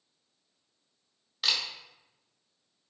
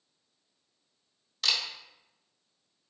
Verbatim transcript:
(no speech)